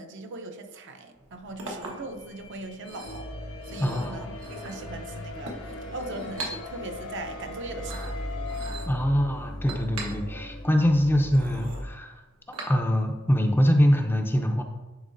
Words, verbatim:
就会有些柴，然后就是肉质就会有些老，所以我呢非常喜欢吃那个澳洲的肯德基，特别是在赶作业的时候。啊，对对对对对，关键是就是，呃，美国这边肯德基的话。